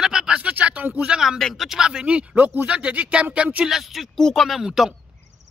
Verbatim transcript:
n'est pas parce que tu as ton cousin en bain que tu vas venir, le cousin te dit kem kem, tu laisses, tu cours comme un mouton.